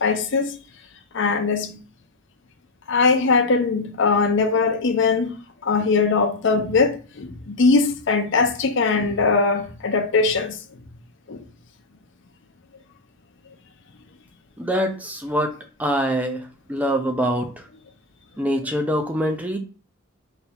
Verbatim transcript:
spices, and es- I hadn't uh, never even uh, heard of the with these fantastic and uh, adaptations. That's what I love about nature documentary.